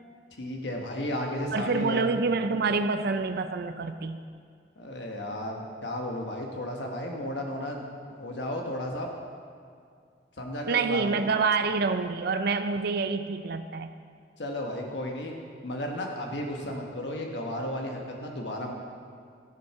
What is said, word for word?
ठीक है भाई, आगे से और फिर सामने बोलोगे कि मैं तुम्हारी पसंद नहीं पसंद करती। अरे यार क्या बोलूं भाई, थोड़ा सा भाई मॉडर्न होना हो जाओ थोड़ा सा, समझा करो नहीं, बात मैं को। गंवार ही रहूंगी और मैं मुझे यही ठीक लगता है। चलो भाई कोई नहीं, मगर ना अभी गुस्सा मत करो, ये गवारों वाली हरकत ना दोबारा मत